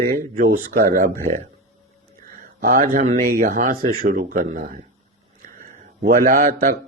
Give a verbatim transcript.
जो उसका रब है। आज हमने यहाँ से शुरू करना है। वला तक